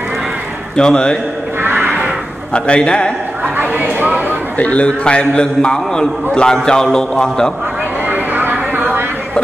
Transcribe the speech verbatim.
nhớ mới ở đây nè thì lư thêm lư máu làm cho lột ở đó